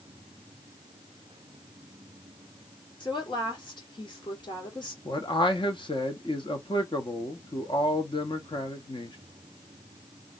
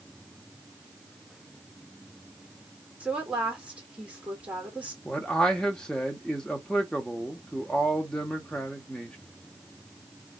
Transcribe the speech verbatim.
So at last he slipped out of the... What I have said is applicable to all democratic nations.